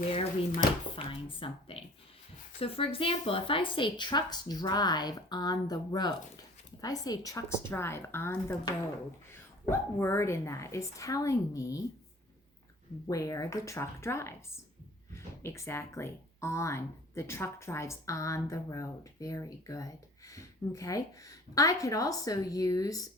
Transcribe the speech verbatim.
where we might find something. So for example, if I say trucks drive on the road, if I say trucks drive on the road, what word in that is telling me where the truck drives? Exactly, on. The truck drives on the road. Very good. Okay. I could also use